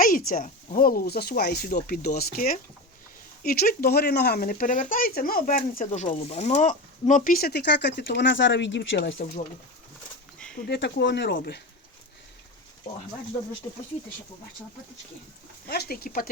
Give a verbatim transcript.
Голову засуває сюди під доски і чуть догори ногами не перевертається, але обернеться до жолуба. Но, но пісяти і какати, то вона зараз віддівчилася в жолуб. Туди такого не робить. О, бач, добре, що ти посвітиш, я побачила патички. Бачите, які патички?